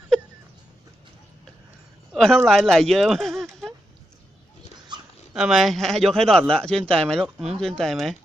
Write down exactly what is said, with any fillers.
โอ้น้ำลายไหลเยอะมากทำไมยกให้ดอดละชื่นใจไหมลูกชื่นใจไหม